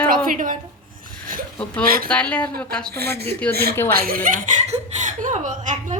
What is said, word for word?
Profit বাড়ে তাহলে আর customer দ্বিতীয় দিন কেউ আসবে না।